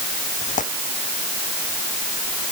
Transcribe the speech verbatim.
(no speech)